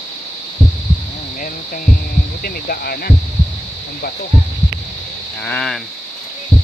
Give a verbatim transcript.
Ayan, meron siyang buti may daanan ng bato. Yan.